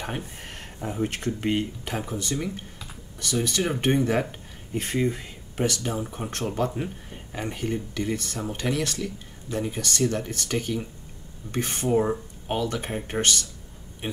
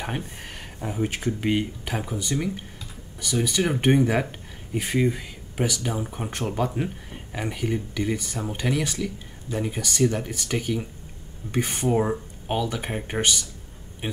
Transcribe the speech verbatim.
time, uh, which could be time consuming. So instead of doing that, if you press down Control button and hit it delete simultaneously, then you can see that it's taking before all the characters